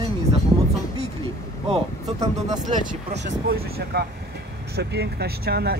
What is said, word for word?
za pomocą bigli. O, co tam do nas leci? Proszę spojrzeć, jaka przepiękna ściana